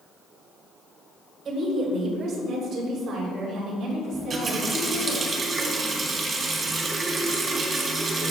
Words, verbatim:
Immediately, a person that stood beside her, having entered the cell,